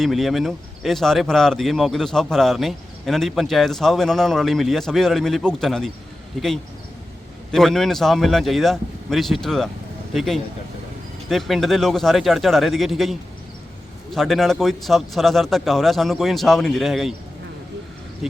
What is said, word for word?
ਮਿਲੀ ਹੈ ਮੈਨੂੰ। ਇਹ ਸਾਰੇ ਫਰਾਰ ਸੀਗੇ ਮੌਕੇ ਤੋਂ, ਸਭ ਫਰਾਰ ਨੇ। ਇਹਨਾਂ ਦੀ ਪੰਚਾਇਤ ਸਭ ਇਹਨਾਂ ਨਾਲ ਰਲੀ ਮਿਲੀ ਹੈ, ਸਭੀ ਰਲੀ ਮਿਲੀ ਭੁਗਤ ਇਹਨਾਂ ਦੀ। ਠੀਕ ਹੈ ਜੀ, ਤੇ ਮੈਨੂੰ ਇਨਸਾਫ ਮਿਲਣਾ ਚਾਹੀਦਾ ਮੇਰੀ ਸਿਸਟਰ ਦਾ। ਠੀਕ ਹੈ ਜੀ, ਤੇ ਪਿੰਡ ਦੇ ਲੋਕ ਸਾਰੇ ਚੜ ਚੜਾ ਰਹੇ ਸੀਗੇ। ਠੀਕ ਹੈ ਜੀ, ਸਾਡੇ ਨਾਲ ਕੋਈ ਸਭ ਸਰਾਸਰ ਧੱਕਾ ਹੋ ਰਿਹਾ, ਸਾਨੂੰ ਕੋਈ ਇਨਸਾਫ ਨਹੀਂ ਦੇ ਰਿਹਾ ਹੈਗਾ ਜੀ। ਠੀਕ